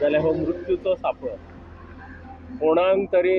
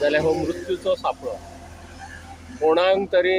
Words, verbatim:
जाल्यार हो मृत्यूचो सापळो कोणाक तरी